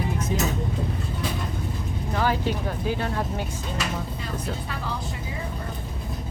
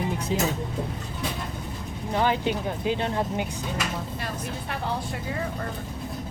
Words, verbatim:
Mix it in. No, I think they don't have mix anymore. No, we just have all sugar or